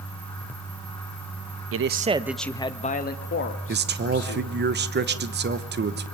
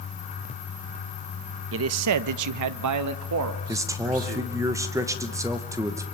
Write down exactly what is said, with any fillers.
It is said that you had violent quarrels. His tall figure stretched itself to its